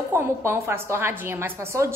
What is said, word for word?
Como o pão, faço torradinha, mas passou